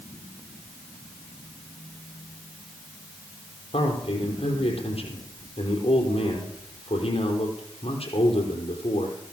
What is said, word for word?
Pharaoh paid him every attention, and the old man, for he now looked much older than before,